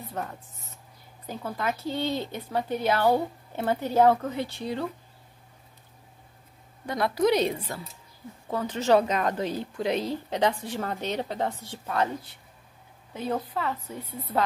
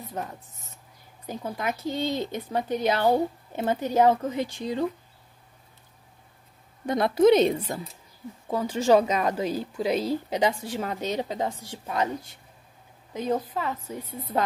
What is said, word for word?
vasos. Sem contar que esse material é material que eu retiro da natureza. Encontro jogado aí, por aí, pedaços de madeira, pedaços de pallet. Aí eu faço esses vasos.